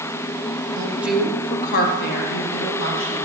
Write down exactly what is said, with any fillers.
um, due for car fare and precaution.